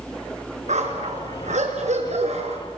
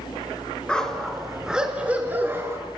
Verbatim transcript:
(no speech)